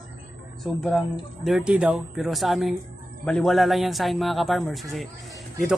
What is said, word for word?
sobrang dirty daw, pero sa amin baliwala lang yan sa akin mga ka-farmers, kasi dito